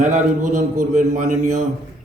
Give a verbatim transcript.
মেলার উদ্বোধন করবেন মাননীয়